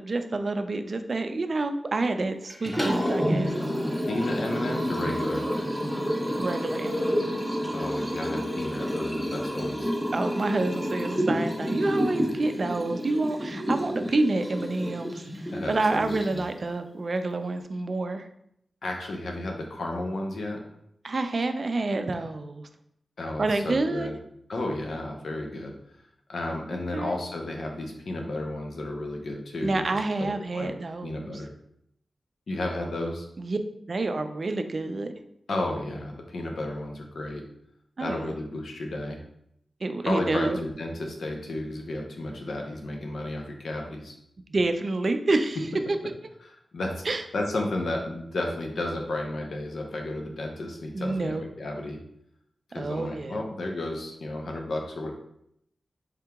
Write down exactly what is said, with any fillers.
Just a little bit, just that, you know, I had that sweet tooth, I guess. Peanut M and M's or regular? Regular M and M's. Oh, you gotta have peanut, those are the best ones. Oh, my husband says the same thing. "You always get those. You want I want the peanut M and M's." But I I really Absolutely. like the regular ones more. Actually, have you had the caramel ones yet? I haven't had those. Oh, Are it's they so good? good. Oh, yeah, very good. Um, and then Okay. also they have these peanut butter ones that are really good too, Now, they're I just filled have with, like, had peanut those. butter. You have had those? Yeah, they are really good. Oh, yeah, the peanut butter ones are great. Oh, That'll yeah. really boost your day. It w it Probably brightens does. your dentist's day too, 'cause if you have too much of that, he's making money off your cavities. Definitely. That's that's something that definitely doesn't brighten my days if I go to the dentist and he tells me I have No. a cavity, 'cause I'm Oh, like, yeah. "Well, there goes, you know, a hundred bucks or what"